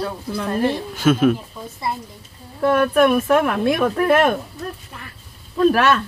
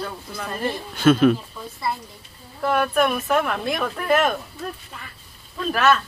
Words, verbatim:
mà miêu có chồng số mà miêu theo bún ra